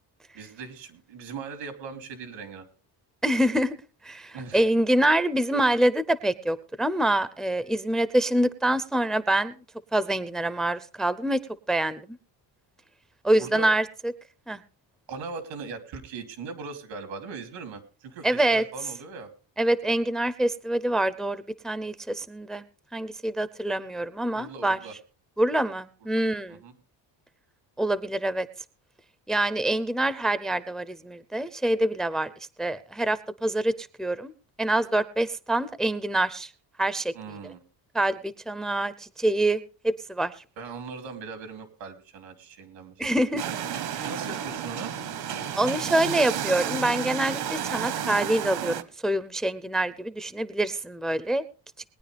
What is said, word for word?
Bizde hiç bizim ailede yapılan bir şey değildir enginar. Enginar bizim ailede de pek yoktur ama e, İzmir'e taşındıktan sonra ben çok fazla enginara maruz kaldım ve çok beğendim. O yüzden Burada artık heh, ana vatanı ya Türkiye içinde burası galiba değil mi? İzmir mi? Çünkü festival falan evet, oluyor ya. evet Enginar Festivali var doğru bir tane ilçesinde. Hangisiydi hatırlamıyorum ama Urla Urla. var. Burla mı? Urla. Hı Hmm, hı. olabilir evet. Yani enginar her yerde var İzmir'de. Şeyde bile var işte her hafta pazara çıkıyorum. En az dört beş stand enginar her şekliyle. Hmm. Kalbi, çanağı, çiçeği hepsi var. Ben onlardan bile haberim yok kalbi çanağı çiçeğinden mesela. Nasıl yapıyorsun onu? Onu şöyle yapıyorum. Ben genellikle çanak haliyle alıyorum. Soyulmuş enginar gibi düşünebilirsin böyle. Küçük